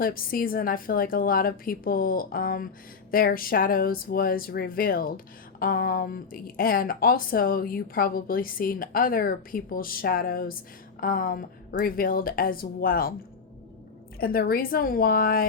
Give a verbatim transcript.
eclipse season, I feel like a lot of people, um, their shadows was revealed. Um, and also you probably seen other people's shadows um, revealed as well. And the reason why